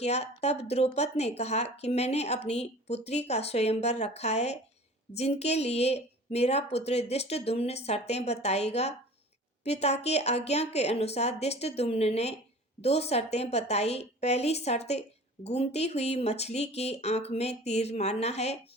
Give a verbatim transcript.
किया, तब द्रौपद ने कहा कि मैंने अपनी पुत्री का स्वयंवर रखा है, जिनके लिए मेरा पुत्र धृष्टद्युम्न शर्तें बताएगा। पिता की आज्ञा के अनुसार धृष्टद्युम्न ने दो शर्तें बताई। पहली शर्त, घूमती हुई मछली की आंख में तीर मारना है।